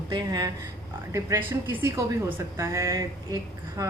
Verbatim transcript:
होते हैं। डिप्रेशन किसी को भी हो सकता है, एक